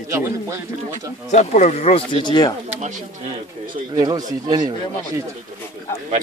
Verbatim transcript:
Yeah, when you boil it in water. Some people roast it, yeah. Mash it. Okay. So they roast it anyway. Mash it.